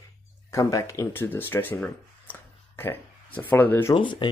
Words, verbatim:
come back into this dressing room. Okay, so follow those rules and